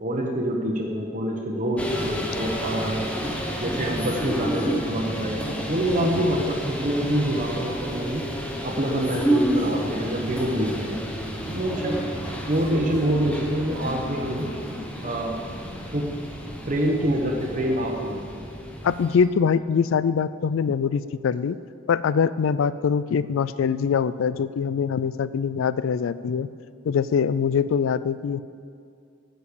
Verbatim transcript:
college के जो teacher हैं, कॉलेज के दोस्त और हमारे जैसे बस में जाने की बात है, ये लोग आपको मतलब अपना तो शायद वो टेंशन हो रही है तो आपके प्रेम की नज़र से प्रेम आप अब ये तो भाई ये सारी बात तो हमने मेमोरीज की कर ली, पर अगर मैं बात करूँ कि एक नॉस्टैल्जिया होता है जो कि हमें हमेशा के लिए याद रह जाती है, तो जैसे मुझे तो याद है कि